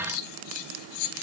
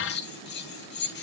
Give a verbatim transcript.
(no speech)